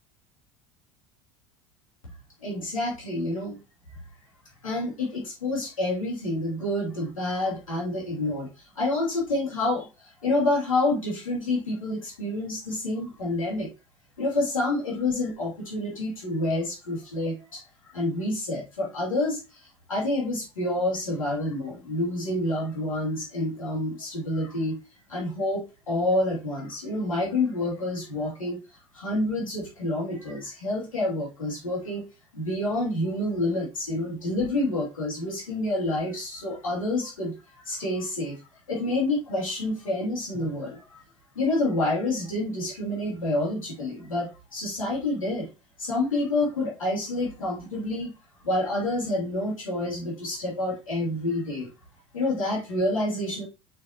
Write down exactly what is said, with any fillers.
Exactly, you know. And it exposed everything, the good, the bad, and the ignored. I also think how, you know, about how differently people experience the same pandemic. You know, for some it was an opportunity to rest, reflect, and reset. For others, I think it was pure survival mode, losing loved ones, income, stability, and hope all at once. You know, migrant workers walking hundreds of kilometers, healthcare workers working beyond human limits, you know, delivery workers risking their lives so others could stay safe. It made me question fairness in the world. You know, the virus didn't discriminate biologically, but society did. Some people could isolate comfortably while others had no choice but to step out every day. You know, that realization